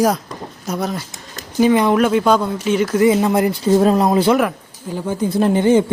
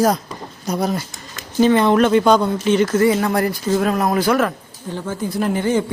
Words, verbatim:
இதை பாருங்கள். இனிமேல் உள்ளே போய் பார்ப்போம் எப்படி இருக்குது என்ன மாதிரின்னு சொல்லி விவரம்லாம் அவங்களுக்கு சொல்கிறேன். இதில் பார்த்தீங்கன்னா நிறைய